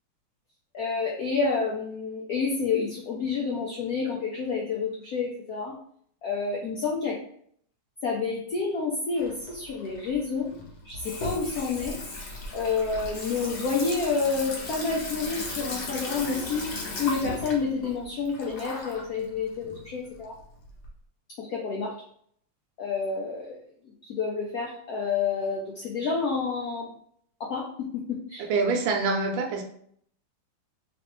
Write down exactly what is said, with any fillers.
Heu et hem et c'est ils sont obligés de mentionner quand quelque chose a été retouché et cetera. Heu, il me semble qu'il y a ça avait été lancé aussi sur les réseaux, je sais pas où ça en est, heu, mais on voyait, heu, pas mal tourner sur Instagram aussi, où les personnes mettaient des mentions, il fallait mettre, heu, ça avait été retouché et cetera. En tout cas pour les marques, heu, qui doivent le faire, heu, donc c'est déjà un un pas. Beh, ouais, c'est un énorme pas parce